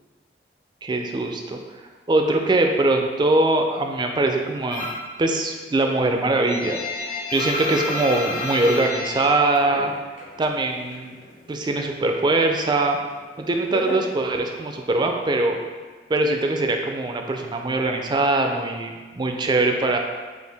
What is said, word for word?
Qué susto. Otro que de pronto a mí me parece como, pues, la Mujer Maravilla. Yo siento que es como muy organizada, también, pues, tiene super fuerza, no tiene tantos los poderes como Superman, pero, pero siento que sería como una persona muy organizada, muy, muy chévere